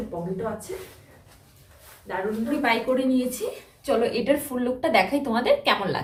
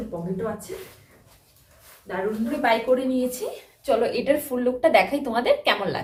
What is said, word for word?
পকেটও আছে, দারুণ করে বাই করে নিয়েছি। চলো এটার ফুল লুকটা দেখাই তোমাদের কেমন লাগে।